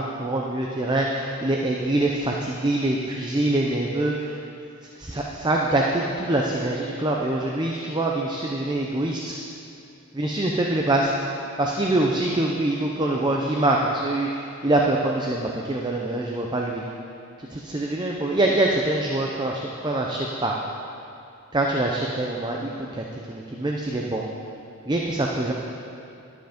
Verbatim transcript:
courant au milieu de terrain, il est aigri, il est fatigué, il est épuisé, il est nerveux. Ça, ça a gâté toute la synergie du club. Et aujourd'hui, tu vois Vinicius devenir égoïste. Vinicius ne fait plus les passes parce qu'il veut aussi qu'on le voit aussi marque. Parce qu'il a peur comme c'est Mbappé qui est le meilleur joueur, pas lui. C'est devenu un problème. Il y a, il y a certains joueurs qu'on n'achète pas. Quand tu l'achètes, il peut gâter ton équipe, même s'il est bon. Rien que ça présente.